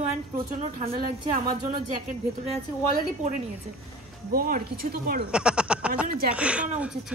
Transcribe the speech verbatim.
প্রচন্ড ঠান্ডা লাগছে, আমার জন্য জ্যাকেট ভেতরে আছে, ও অলরেডি পরে নিয়েছে। বর কিছু তো করো, আমার জন্য জ্যাকেট আনা উচিত।